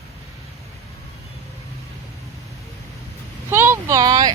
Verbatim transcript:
Oh boy!